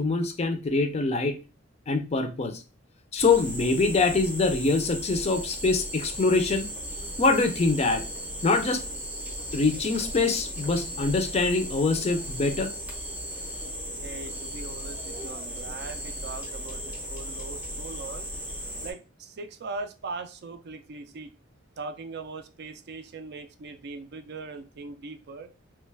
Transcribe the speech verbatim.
humans can create a light and purpose. So maybe that is the real success of space exploration. What do you think that? Not just reaching space, but understanding ourselves better. Hey, to be honest with you, I'm glad we talked about this for no, so long. Like six hours pass so quickly. See, talking about space station makes me dream bigger and think deeper.